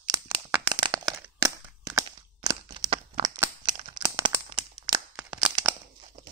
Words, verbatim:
(no speech)